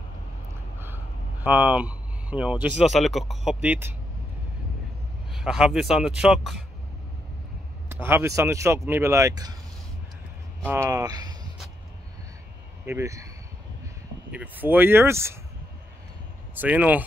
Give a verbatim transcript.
Um, you know, this is just a little update. I have this on the truck. I have this on the truck maybe like uh, maybe maybe four years. So you know,